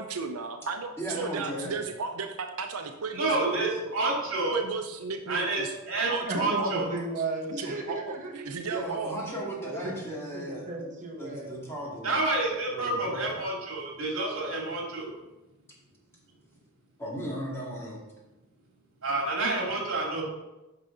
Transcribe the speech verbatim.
True now. I know. Yeah, so that, there's, there's actually no, there's honcho and there's and honcho. If you get honcho with the H, yeah, yeah, that's the target. That one is different from M honcho. There's also M honcho. Oh, me, I heard that one. Ah, uh, and I M honcho, I know.